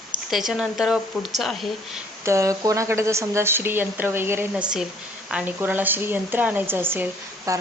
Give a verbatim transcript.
त्याच्यानंतर पुढचं आहे, तर कोणाकडे जर समजा श्रीयंत्र वगैरे नसेल आणि कोणाला श्रीयंत्र आणायचं असेल, कारण